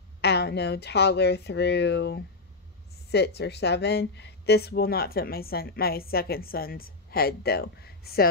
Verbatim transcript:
I don't know, toddler through six or seven. This will not fit my son, my second son's head though. So